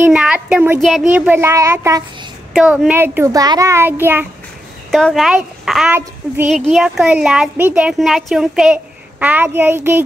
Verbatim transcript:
आपने मुझे नहीं बुलाया था तो मैं दोबारा आ गया। तो गाइस आज वीडियो को लास्ट भी देखना क्योंकि आज आएगी